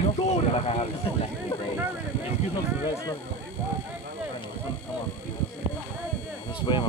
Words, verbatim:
Like I have to like today. Excuse me for the rest. Come on. Let's wait.